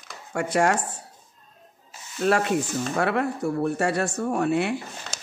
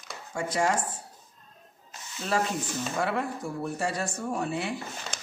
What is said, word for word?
પચાસ લખીશું, બરાબર. તો બોલતા જશું અને